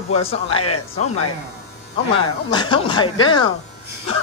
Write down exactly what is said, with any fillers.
boy, something like that. So I'm like, I'm like, I'm like, I'm like, damn.